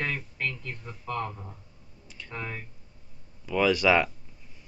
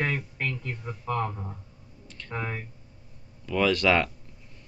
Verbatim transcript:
I don't think he's the father. So. Why is that?